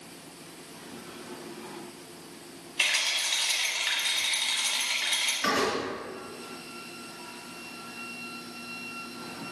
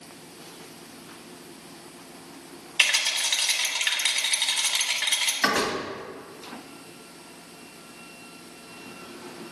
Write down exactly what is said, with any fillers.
(no speech)